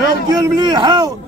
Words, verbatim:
رجال مليحه